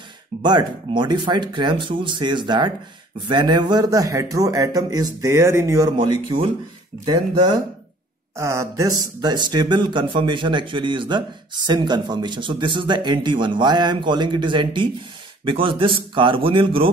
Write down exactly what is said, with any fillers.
But modified Cramp's rule says that whenever the heteroatom is there in your molecule, then the uh, this the stable conformation actually is the syn conformation. So this is the N T one. Why I am calling it is N T? Because this carbonyl group